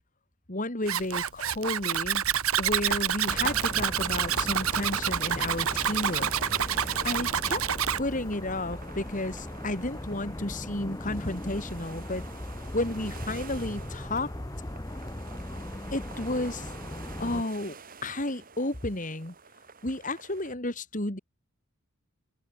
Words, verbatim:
One with a colleague where we had to talk about some tension in our teamwork. I kept putting it off because I didn't want to seem confrontational, but when we finally talked, it was, oh, eye opening. We actually understood